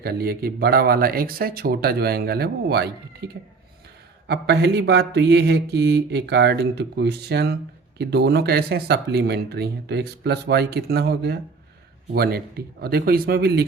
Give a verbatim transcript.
कर लिए कि बड़ा वाला एक्स है, छोटा जो एंगल है वो वाई है। ठीक है, अब पहली बात तो ये है कि अकॉर्डिंग टू क्वेश्चन कि दोनों कैसे हैं, सप्लीमेंट्री हैं। तो एक्स प्लस वाई कितना हो गया वन एट्टी। और देखो इसमें भी लिख